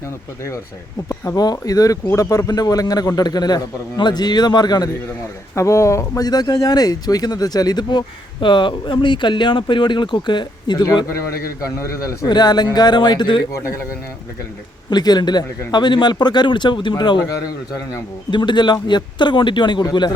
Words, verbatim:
ഞാൻ മുപ്പത്തേഴ് വർഷമായി. അപ്പോൾ ഇതൊരു കൂടപ്പറപ്പിൻ്റെ പോലെ ഇങ്ങനെ കൊണ്ടെടുക്കണല്ലേ, നിങ്ങളെ ജീവിതമാർഗ്ഗമാണിത്. അപ്പോൾ മജീദാക്ക, ഞാനേ ചോദിക്കുന്നത് വെച്ചാൽ ഇതിപ്പോൾ നമ്മൾ ഈ കല്യാണ പരിപാടികൾക്കൊക്കെ ഇതുപോലെ ഒരു അലങ്കാരമായിട്ട് ഇത് വിളിക്കലുണ്ട് അല്ലേ? അപ്പോൾ ഇനി മലപ്പുറക്കാർ വിളിച്ചാൽ ബുദ്ധിമുട്ടുണ്ടാവും? ബുദ്ധിമുട്ടില്ലല്ലോ. എത്ര ക്വാണ്ടിറ്റി വേണമെങ്കിൽ കൊടുക്കൂല?